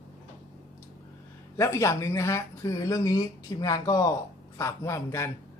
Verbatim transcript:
แล้วอีกอย่างหนึ่งนะฮะคือเรื่องนี้ทีมงานก็ฝากมาเหมือนกัน